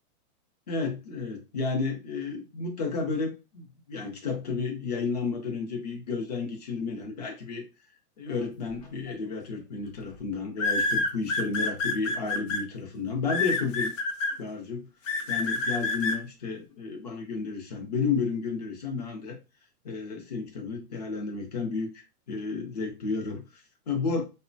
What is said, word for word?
Evet, evet. Yani, eee, mutlaka böyle, yani, kitap tabii yayınlanmadan önce bir gözden geçirilmeli. Hani, belki bir öğretmen, bir edebiyat öğretmeni tarafından veya, işte, bu işlere meraklı bir aile büyüğü tarafından. Ben de yapabilirim Bahar'cığım. Yani, yazdığında, işte, eee, bana gönderirsen, bölüm bölüm gönderirsen ben de, eee, senin kitabını değerlendirmekten büyük, eee, zevk duyarım. Ha, bu